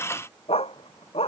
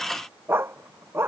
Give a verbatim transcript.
(no speech)